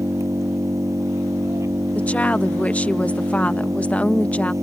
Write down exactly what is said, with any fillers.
The child of which he was the father was the only child